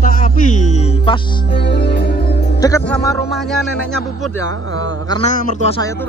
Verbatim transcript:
Tapi pas dekat sama rumahnya neneknya Puput ya, uh, karena mertua saya tuh